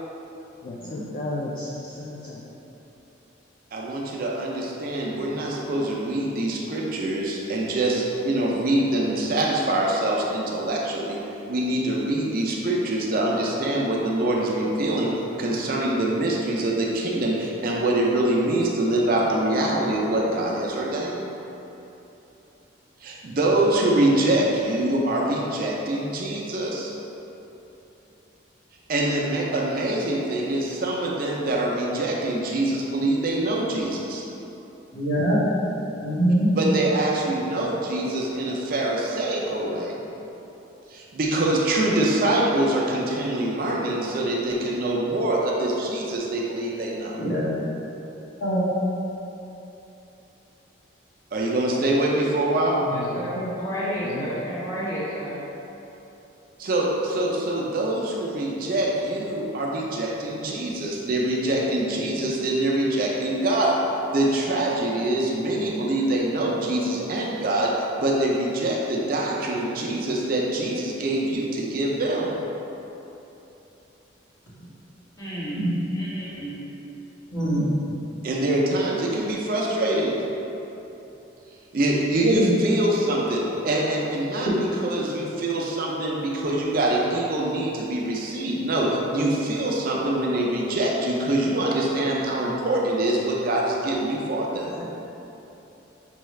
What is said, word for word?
I want you to understand we're not supposed to read these scriptures and just, you know, read them and satisfy ourselves intellectually. We need to read these scriptures to understand what the Lord is revealing concerning the mysteries of the kingdom and what it really means to live out the reality of what God has ordained. Those who reject you are rejecting Jesus. And the amazing thing is some of them that are rejecting Jesus believe they know Jesus. Yeah. But they actually know Jesus in a Pharisaical way. Because true disciples are continually learning so that they can know more of this Jesus they believe they know. Yeah. Are you going to stay with me for a while? So, so, so those who reject you are rejecting Jesus. They're rejecting Jesus, then they're rejecting God. The tragedy is many believe they know Jesus and God, but they reject the doctrine of Jesus that Jesus gave you to give them. Mm-hmm. And there are times it can be frustrating. You, you, you feel something, and, and, and not because you feel something because you got an ego need to be received. No, you feel something when they reject you because you understand how important it is what God has given you for them.